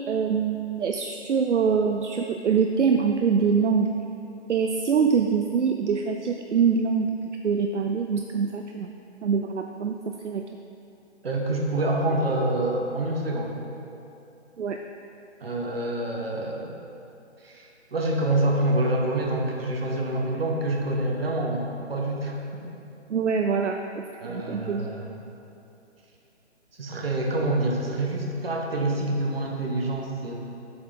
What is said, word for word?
euh, sur, euh, sur le thème un peu des langues. Et si on te disait de choisir une langue que tu voudrais parler, juste comme ça, tu vois, sans devoir l'apprendre, ça serait laquelle? Euh, que je pourrais apprendre euh, en une seconde. Ouais. Euh, Là, j'ai commencé à apprendre le japonais, donc je vais choisir une, une langue que je connais vraiment pas du tout. Ouais, voilà, c'est ce que j'étais un peu dit. Euh, Ce serait, comment dire, ce serait juste caractéristique de mon intelligence.